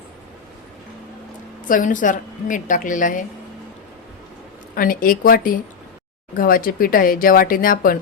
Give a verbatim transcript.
चवीनुसार मीठ टाकलेलं आहे आणि एक वाटी गव्हाचे पीठ आहे. ज्या वाटीने आपण